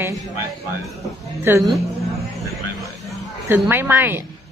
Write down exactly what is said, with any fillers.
ถึงถึงไม่ไหม้